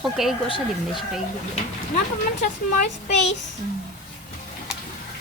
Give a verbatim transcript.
Huwag kaigo siya, di ba siya kaigo. Napa man sa small space. Mm.